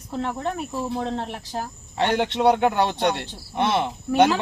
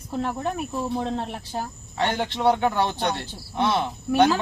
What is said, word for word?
తీసుకున్నా కూడా మీకు మూడున్నర లక్ష ఐదు లక్షల వరకు రావచ్చు. అది